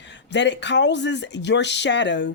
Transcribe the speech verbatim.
that it causes your shadow